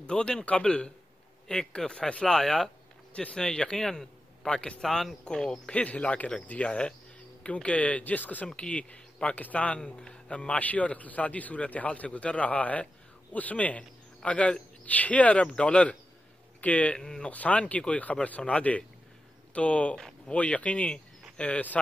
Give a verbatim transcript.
दो दिन कबल एक फैसला आया जिसने यकीनन पाकिस्तान को फिर हिला के रख दिया है, क्योंकि जिस किस्म की पाकिस्तान माशी और इक़्तिसादी सूरत हाल से गुजर रहा है, उसमें अगर छः अरब डॉलर के नुकसान की कोई ख़बर सुना दे तो वो यकीनी